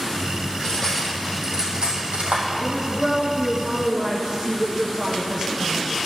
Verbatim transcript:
It is well to follow life to see what your Father has done.